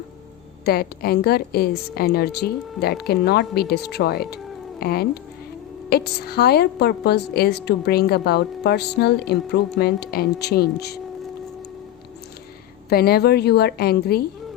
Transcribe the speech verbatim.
that anger is energy that cannot be destroyed, and its higher purpose is to bring about personal improvement and change. Whenever you are angry,